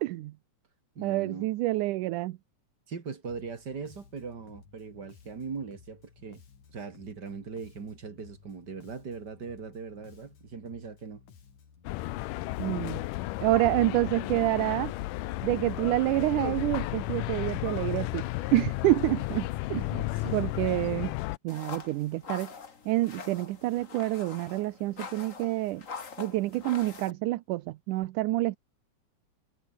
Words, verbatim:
A ver si No. se alegra. Sí, pues podría ser eso, pero, pero igual que a mi molestia porque, o sea, literalmente le dije muchas veces como, de verdad, de verdad, de verdad, de verdad, de verdad, y siempre me decía que no. Mm. Ahora, entonces quedará de que tú le alegres a ella y después de que ella te alegre a ti. Porque, claro, tienen que estar en, tienen que estar de acuerdo. Una relación se tiene que, se tiene que comunicarse las cosas, no estar molestando